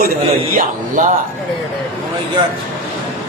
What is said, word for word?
আল্লাহ